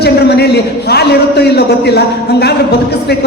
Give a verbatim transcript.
ಜನರ ಮನೆಯಲ್ಲಿ ಹಾಲು ಇರುತ್ತೋ ಇಲ್ಲೋ ಗೊತ್ತಿಲ್ಲ, ಹಂಗಾದ್ರೆ ಬದುಕಿಸ್ಬೇಕು